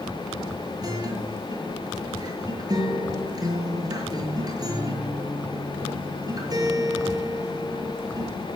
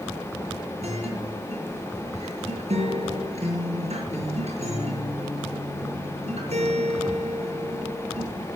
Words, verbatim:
(no speech)